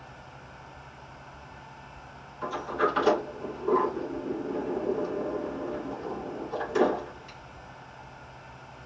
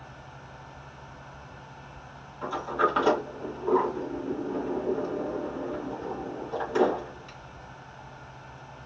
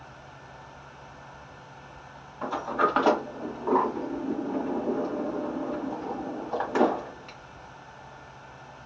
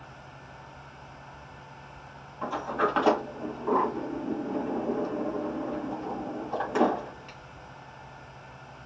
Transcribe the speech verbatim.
(no speech)